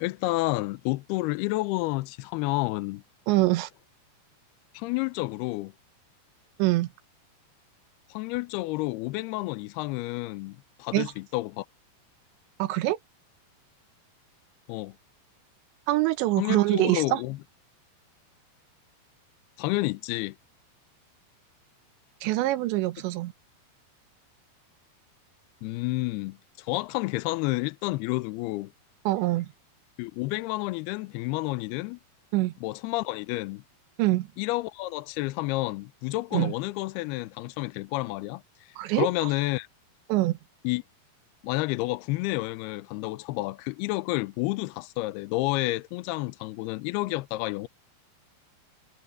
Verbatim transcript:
일단 로또를 일억 원어치 사면 응, 확률적으로 응. 확률적으로 오백만 원 이상은 받을 수 있다고 봐. 아, 그래? 어. 확률적으로 그런 게 확률적으로 있어? 오- 당연히 있지. 계산해 본 적이 없어서. 음, 정확한 계산은 일단 미뤄두고 어, 어, 그 오백만 원이든 백만 원이든 응, 뭐 천만 원이든 응, 일억 원어치를 사면 무조건 응. 어느 것에는 당첨이 될 거란 말이야. 그래? 그러면은 어. 이 만약에 너가 국내 여행을 간다고 쳐봐. 그 일억을 모두 다 써야 돼. 너의 통장 잔고는 일억이었다가 영.